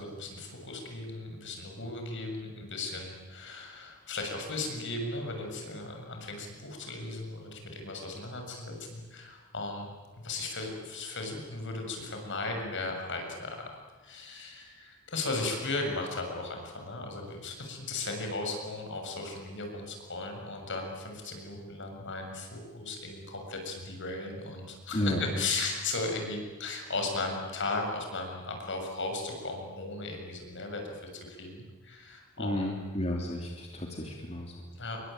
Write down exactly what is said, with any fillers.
ein bisschen Fokus geben, ein bisschen Ruhe geben, ein bisschen vielleicht auch Wissen geben, ne? Wenn du jetzt äh, anfängst, ein Buch zu lesen oder dich mit irgendwas auseinanderzusetzen. Ähm, was ich vers versuchen würde zu vermeiden, wäre halt äh, das, was ich früher gemacht habe, auch einfach. Ne? Also das Handy rausholen, auf Social Media rumscrollen und dann fünfzehn Minuten lang meinen Fokus irgendwie komplett zu derailen und ja. so irgendwie aus meinem Tag, aus meinem Ablauf rauszukommen, ohne irgendwie so einen Mehrwert dafür zu kriegen. Um, ja, sehe ich tatsächlich genauso. Ja.